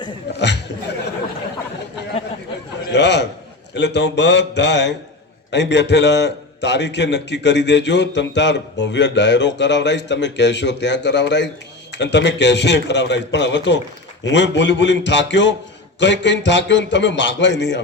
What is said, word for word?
એટલે તમે બધા અહીં બેઠેલા તારીખે નક્કી કરી દેજો. તમ તાર ભવ્ય ડાયરો કરાવરાઈશ, તમે કહેશો ત્યાં કરાવરાઈશ અને તમે કહેશો એ કરાવરાઈશ. પણ હવે તો હું બોલી બોલીને થાક્યો, કઈ કઈ થાક્યો ને તમે માગવાય નહીં.